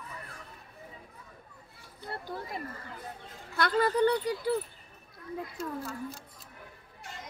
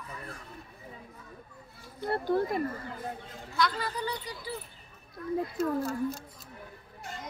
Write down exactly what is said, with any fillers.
তুলতে না থাকলে তো লোক একটু দেখতে ভালো লাগে।